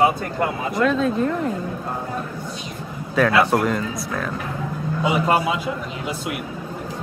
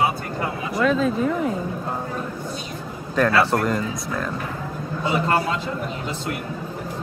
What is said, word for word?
I'll take how much. What are they doing? Uh, They're not balloons, man. Oh, the cloud matcha? The sweet.